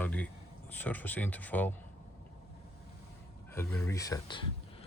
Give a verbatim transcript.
Now the surface interval has been reset.